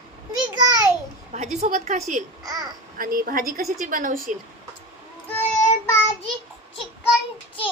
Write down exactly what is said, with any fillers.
भाजी सोबत खाशील आणि भाजी कशाची बनवशील? भाजी चिकनची.